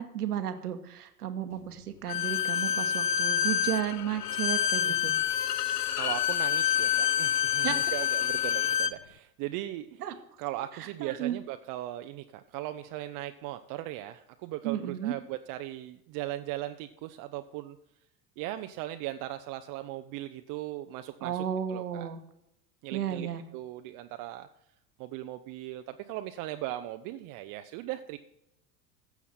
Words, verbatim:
Gimana tuh kamu memposisikan diri kamu pas waktu hujan, macet, kayak gitu? Kalau aku nangis ya, Kak. Enggak enggak, bercanda bercanda. Jadi, kalau aku sih biasanya Heeh. bakal ini, Kak, kalau misalnya naik motor ya, aku bakal berusaha Mhm. buat cari jalan-jalan tikus ataupun, ya misalnya di antara sela-sela mobil gitu, masuk-masuk gitu loh, Kak. Oh, iya Nyelip-nyelip iya. gitu di antara mobil-mobil. Tapi kalau misalnya bawa mobil, ya ya sudah trik